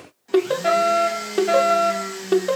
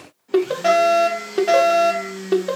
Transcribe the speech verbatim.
(no speech)